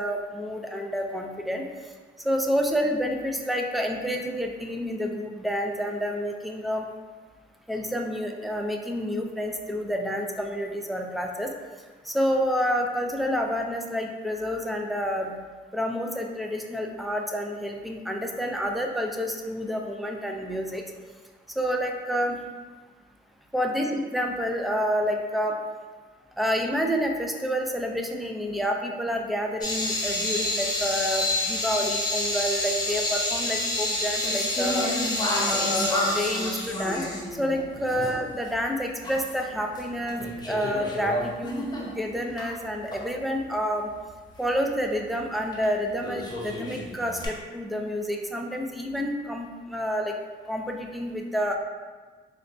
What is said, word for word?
uh, mood and uh, confident. So social benefits like uh, encouraging a team in the group dance and uh, making um, helps them new, uh, making new friends through the dance communities or classes. So uh, cultural awareness like preserves and uh, promotes the traditional arts and helping understand other cultures through the movement and music. So like. Uh, for this example, uh, like uh, uh, imagine a festival celebration in India. People are gathering uh, during like uh, Diwali, Pongal, like they perform like folk dance, like uh, uh, they used to dance. So like uh, the dance express the happiness, uh, gratitude, togetherness, and everyone um, follows the rhythm and uh, rhythmic, rhythmic uh, step to the music. Sometimes even com- uh, like competing with the